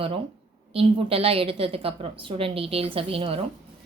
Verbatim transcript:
வரும். இன்புட் எல்லாம் எடுத்ததுக்கப்புறம் ஸ்டூடெண்ட் டீட்டெயில்ஸ் அப்படின்னு வரும்.